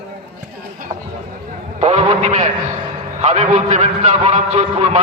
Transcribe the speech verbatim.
পরবর্তী match Habibul seven star বনাম যোধপুর।